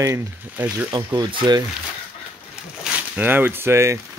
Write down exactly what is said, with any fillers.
As your uncle would say, and I would say